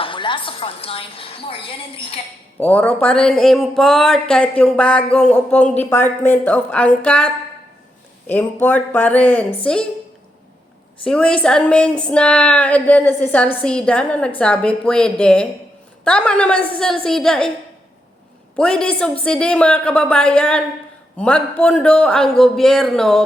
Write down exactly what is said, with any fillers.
Mula sa Frontline, Marian Enriquez. Puro pa rin import, kahit yung bagong upong Department of Angkat, import pa rin. See? Si Ways and Means na, and then si Salcida na nagsabi, pwede. Tama naman si Salcida eh. Pwede subsidy mga kababayan. Magpondo ang gobyerno